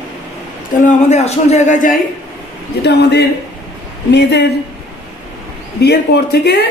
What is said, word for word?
তাহলে আমাদের আসল জায়গায় যাই, যেটা আমাদের মেয়েদের বিয়ের পর থেকে